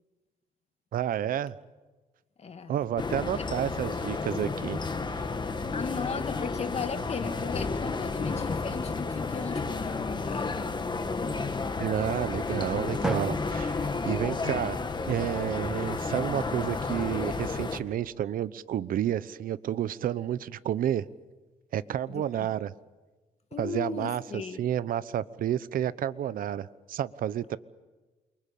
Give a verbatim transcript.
Ah, é? É. Ó, vou até anotar essas dicas aqui. Anota, porque vale a pena, porque é completamente diferente do que tem onde comprar, Ah, legal, legal. E vem cá, é, sabe uma coisa que recentemente também eu descobri, assim, eu tô gostando muito de comer? É do que. carbonara. Fazer a Uh, massa assim, sei. a massa fresca e a carbonara. Sabe fazer?